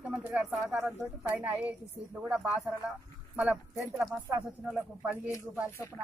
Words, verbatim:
ముఖ్యమంత్రి గారి సహకారంతో పైన ఐఐటి సీట్లు కూడా బాసరలో మళ్ళీ టెన్త్లో ఫస్ట్ క్లాస్ వచ్చిన వాళ్ళకు పదివేల రూపాయల చొప్పున